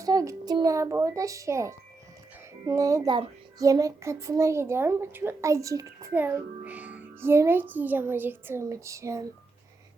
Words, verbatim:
Gittiğim yer bu arada şey, neyden? Yemek katına gidiyorum. Ben çok acıktım. Yemek yiyeceğim acıktığım için.